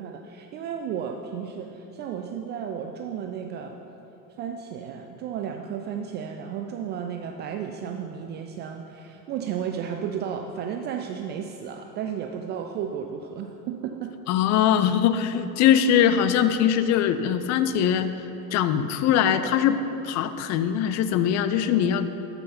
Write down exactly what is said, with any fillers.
因为我平时像我现在我种了那个番茄，种了两颗番茄，然后种了那个百里香和迷迭香，目前为止还不知道，反正暂时是没死啊，但是也不知道后果如何。哦，就是好像平时就是呃，番茄长出来，它是爬藤还是怎么样？就是你要